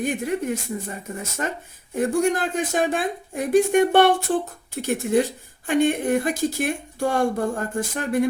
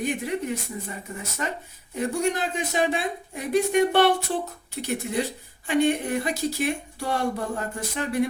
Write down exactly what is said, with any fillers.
yedirebilirsiniz arkadaşlar. Bugün arkadaşlar ben bizde bal çok tüketilir. Hani hakiki doğal bal arkadaşlar benim